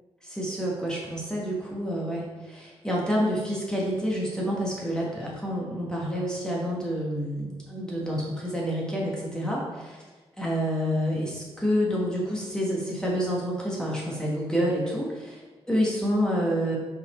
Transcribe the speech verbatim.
C'est ce à quoi je pensais du coup, heu, ouais et en termes de fiscalité justement parce que là, d après on on parlait aussi avant de, mmh, de d'entreprises américaines et cetera. Heu, est-ce que donc du coup ces ces fameuses entreprises, enfin je pense à Google et tout, eux ils sont, heu